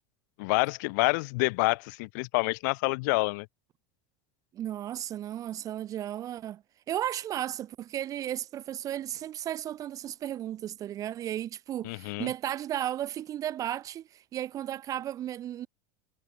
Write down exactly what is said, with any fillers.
Vários, que, vários debates, assim, principalmente na sala de aula, né? Nossa, não, a sala de aula. Eu acho massa, porque ele, esse professor, ele sempre sai soltando essas perguntas, tá ligado? E aí, tipo, Uhum. metade da aula fica em debate, e aí quando acaba.